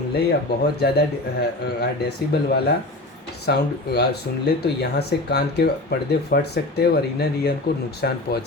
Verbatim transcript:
ले या बहुत ज़्यादा डेसिबल वाला साउंड सुन ले तो यहाँ से कान के पर्दे फट सकते हैं और इनर ईयर को नुकसान पहुँच